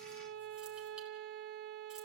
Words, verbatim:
(no speech)